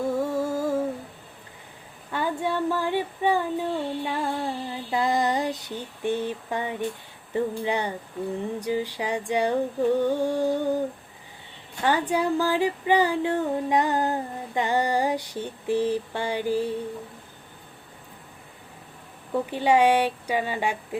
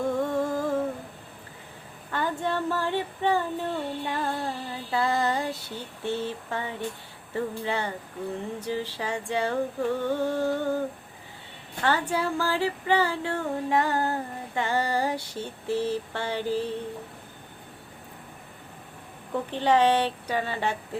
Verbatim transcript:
আজ আমার প্রাণ না দাসিতে পারে, তোমরা কুঞ্জ সাজাও গো। আজ আমার প্রাণ না দাসিতে পারে। কোকিলা এক টানা ডাকতে